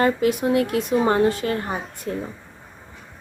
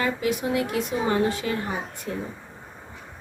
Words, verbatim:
তার পেছনে কিছু মানুষের হাত ছিল।